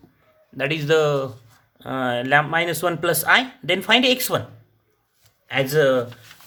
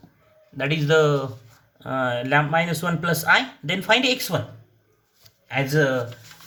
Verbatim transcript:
that is the uh, minus one plus I. Then find x one as a